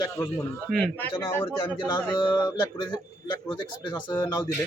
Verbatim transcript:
Black रोज म्हणून त्याच्या नावावरती आम्ही त्याला आज ब्लॅक रोज ब्लॅक रोज एक्सप्रेस असं नाव दिले.